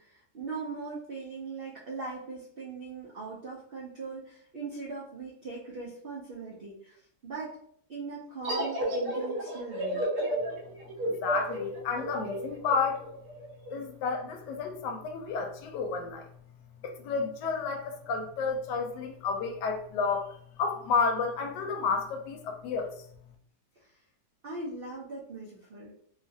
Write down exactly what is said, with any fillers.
No more feeling like life is spinning out of control instead of we take responsibility, but in a calm, intentional way. Exactly. And the amazing part is that this isn't something we achieve overnight. It's gradual, like a sculptor chiseling away at block of marble until the masterpiece appears. I love that metaphor.